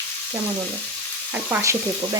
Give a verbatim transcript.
কেমন হলো, আর পাশে থেকো।